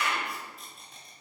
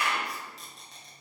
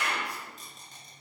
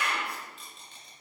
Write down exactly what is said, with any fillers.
(no speech)